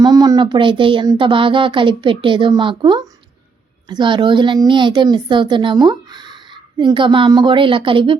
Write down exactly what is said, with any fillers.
అమ్మమ్మ ఉన్నప్పుడైతే ఎంత బాగా కలిపి పెట్టేదో మాకు. సో ఆ రోజులన్నీ అయితే మిస్ అవుతున్నాము. ఇంకా మా అమ్మ కూడా ఇలా కలిపి